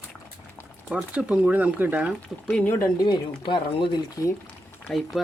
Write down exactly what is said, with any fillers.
കുറച്ച് ഉപ്പും കൂടി നമുക്ക് ഇടാം. ഉപ്പ് ഇനിയും ഇടേണ്ടി വരും. ഉപ്പ് ഇറങ്ങും ഇതിലേക്ക്. കയ്പ്പ്